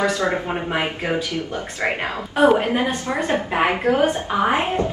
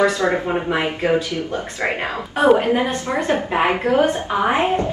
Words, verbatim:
are sort of one of my go-to looks right now. Oh, and then as far as a bag goes, I